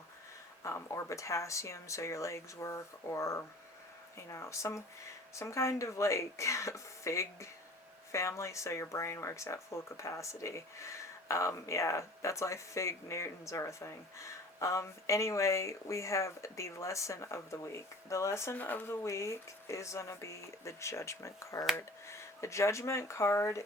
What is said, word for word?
um, or potassium so your legs work, or, you know, some, some kind of, like, fig family so your brain works at full capacity. Um, yeah, that's why fig Newtons are a thing. Um, anyway, we have the lesson of the week. The lesson of the week is going to be the Judgment card. The Judgment card